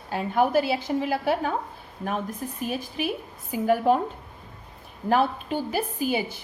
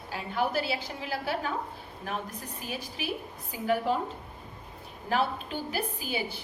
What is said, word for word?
And how the reaction will occur now? Now this is C H three, single bond. Now to this C H,